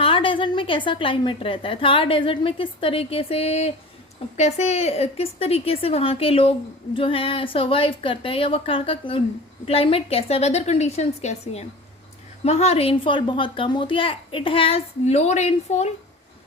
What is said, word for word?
Thar desert में कैसा climate रहता है, थार डेजर्ट में किस तरीके से कैसे किस तरीके से वहाँ के लोग जो हैं सर्वाइव करते हैं, या वहाँ का क्लाइमेट कैसा है, वेदर कंडीशंस कैसी हैं। वहाँ रेनफॉल बहुत कम होती है, इट हैज़ लो रेनफॉल